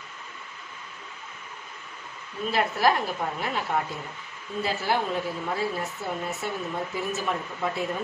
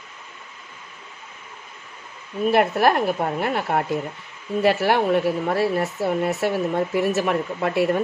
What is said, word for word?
இந்த இடத்துல அங்கே பாருங்கள் நான் காட்டிடுறேன். இந்த இடத்துல உங்களுக்கு இந்த மாதிரி நெச நெசவு இந்த மாதிரி பிரிஞ்ச மாதிரி இருக்கும். பட் இது வந்து